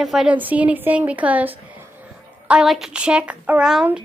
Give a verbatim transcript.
if I didn't see anything because I like to check around